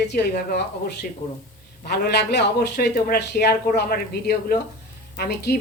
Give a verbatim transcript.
ওইভাবে অবশ্যই করো। ভালো লাগলে অবশ্যই তোমরা শেয়ার করো আমার ভিডিওগুলো। আমি কি